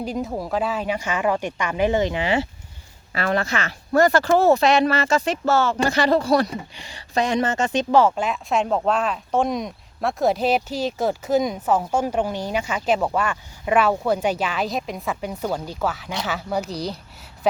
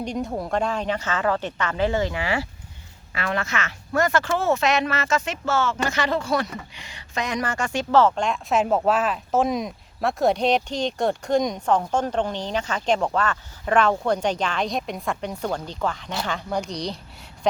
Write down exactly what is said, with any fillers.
ดินถุงก็ได้นะคะรอติดตามได้เลยนะเอาละค่ะเมื่อสักครู่แฟนมากระซิบบอกนะคะทุกคนแฟนมากระซิบบอกและแฟนบอกว่าต้นมะเขือเทศที่เกิดขึ้นสองต้นตรงนี้นะคะแกบอกว่าเราควรจะย้ายให้เป็นสัดเป็นส่วนดีกว่านะคะเมื่อกี้แฟ